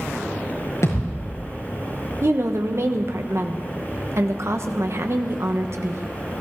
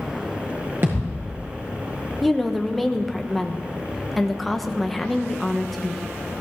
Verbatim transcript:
You know the remaining part, ma'am, and the cause of my having the honor to be here.